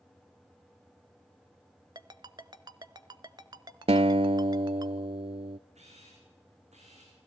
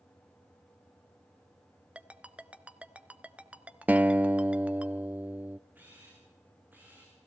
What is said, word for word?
(no speech)